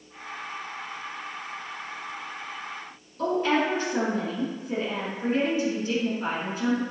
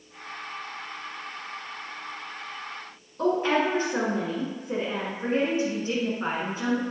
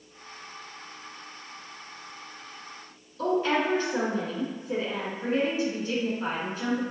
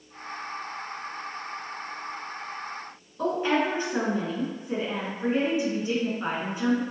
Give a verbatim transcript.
Oh, ever so many, said Anne, forgetting to be dignified and jumping